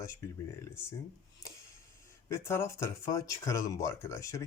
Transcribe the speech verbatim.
Birbirini eylesin. Ve taraf tarafa çıkaralım bu arkadaşları.